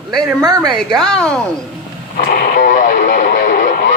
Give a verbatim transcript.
Lady Mermaid, gone. All right, Lady Mermaid.